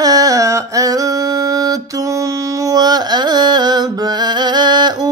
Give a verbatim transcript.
أنتم وآباؤكم